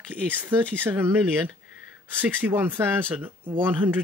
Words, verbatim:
is thirty-seven million sixty-one thousand one hundred